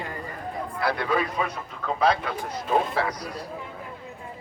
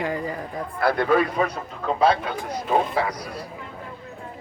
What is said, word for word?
Yeah, yeah, that's. And the very first one to come back was the Stone Masses.